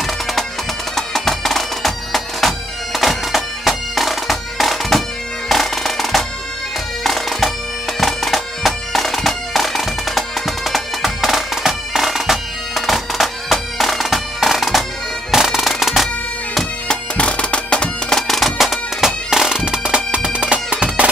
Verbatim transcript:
(no speech)